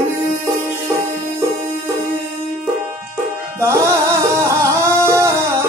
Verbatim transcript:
दा